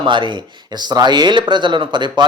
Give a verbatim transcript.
మారి ఇశ్రాయేలు ప్రజలను పరిపాలన